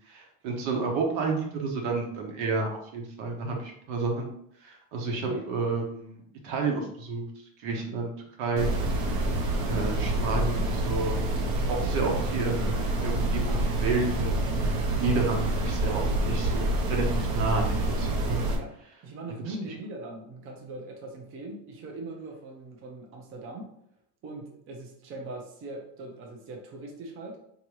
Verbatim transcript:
Wenn's so in Europa angeht oder so, dann dann eher auf jeden Fall. Da habe ich 'n paar Sachen. Also, ich habe, ähm, Italien oft besucht, Griechenland, Türkei, äh, Spanien, so auch sehr oft hier in der Umgebung, Belgien, Niederlande war ich sehr oft, weil ich so relativ nah an den Grenzen wohne. Ich war noch nie Und in den ich Niederlanden. Kannst du dort etwas empfehlen? Ich höre immer nur von von Amsterdam und es ist scheinbar sehr dort also, sehr touristisch halt.